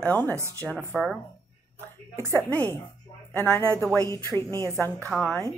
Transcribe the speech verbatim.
illness, Jennifer, except me. And I know the way you treat me is unkind.